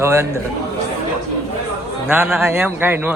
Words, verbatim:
હવે અંદર ના ના એમ કાંઈ ન